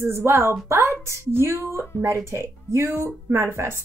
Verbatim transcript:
as well, but you meditate, you manifest.